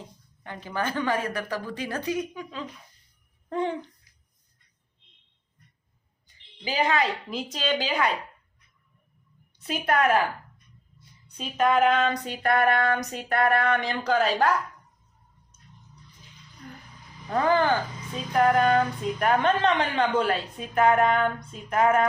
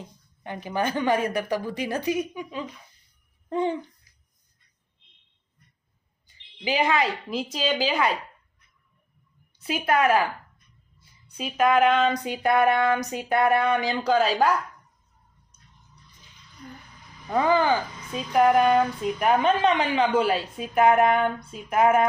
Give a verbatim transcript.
કારણ કે મારી અંદર તો બુદ્ધિ નથી. બેહાય, નીચે બેહાય. સીતારામ સીતારામ સીતારામ સીતારામ એમ કરાય બા. હા સીતારામ સીતા મનમાં મનમાં બોલાય સીતારામ સીતારામ.